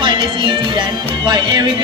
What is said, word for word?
Quite as easy then. Right, here we go.